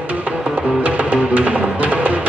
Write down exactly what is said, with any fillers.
(no speech)